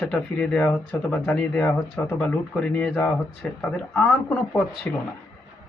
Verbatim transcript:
সেটা ফিরিয়ে দেওয়া হচ্ছে অথবা জ্বালিয়ে দেওয়া হচ্ছে অথবা লুট করে নিয়ে যাওয়া হচ্ছে, তাদের আর কোনো পথ ছিল না।